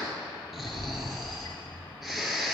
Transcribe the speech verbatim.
(no speech)